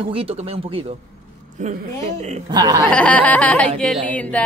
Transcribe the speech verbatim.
Juguito que me dé un poquito. Ay, qué linda.